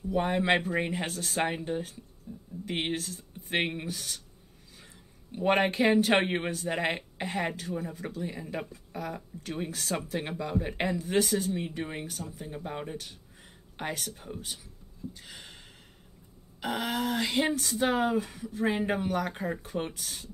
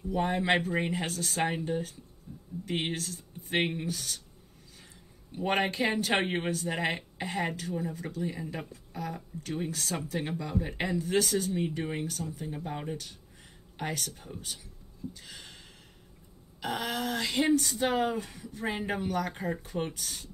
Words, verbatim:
why my brain has assigned uh, these things. What I can tell you is that I had to inevitably end up uh, doing something about it, and this is me doing something about it, I suppose. Uh, hence the random Lockhart quotes